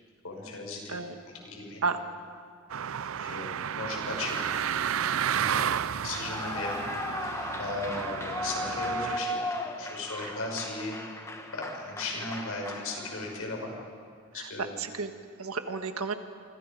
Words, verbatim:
Comment faire des «c'était» Heu, entre guillemets ah. et heu, moi j'ai pas de chien. Si j'en avais un, heu, ça pourrait réfléchir. Je saurais pas si, bah, mon chien va être en sécurité là-bas. Parce Bah, que c'est qu'on r on est quand même